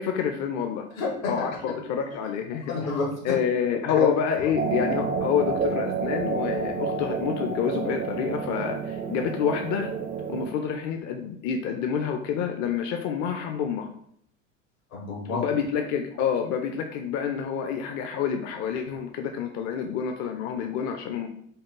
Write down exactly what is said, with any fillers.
فاكر الفيلم والله، آه عارفه اتفرّجت عليه. آآ هو بقى إيه، يعني هو هو دكتور أسنان وأخته هتموت ويتجوّزوا بأي طريقة، فجابت له واحدة والمفروض رايحين يتقد يتقدّموا لها وكده، لمّا شاف أمها حَب أمها. حَب وبقى أمها؟ بيتلكِّك آه، بقى بيتلكِّك بقى إن هو أي حاجة يحاول يبقى حواليهم كده، كانوا طالعين الجونة طلع معاهم الجونة عشان